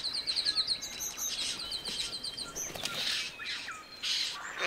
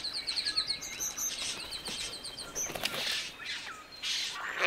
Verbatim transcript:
(no speech)